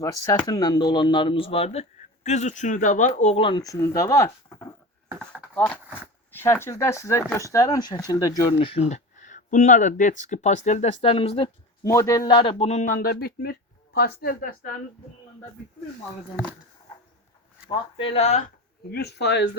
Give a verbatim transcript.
var. Sətirlə də olanlarımız vardı. Qız üçünü də var, oğlan üçünü də var. Bax, şəkildə sizə göstərirəm, şəkildə görünüşündə. Bunlar da Detski pastel dəstlərimizdir. Modelləri bununla da bitmir. Pastel dəstlərimiz bununla da bitmir mağazamızda. Bax belə yüz faizli